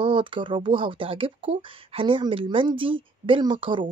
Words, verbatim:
تجربوها وتعجبكم. هنعمل مندي بالمكرونة.